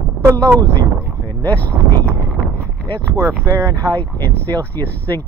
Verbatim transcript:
below zero. And that's the that's where Fahrenheit and Celsius sync